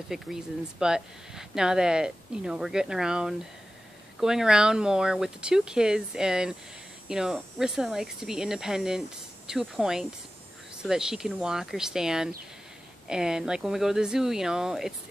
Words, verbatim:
specific reasons, but now that, you know, we're getting around, going around more with the two kids, and, you know, Rissa likes to be independent to a point so that she can walk or stand. And like when we go to the zoo, you know, it's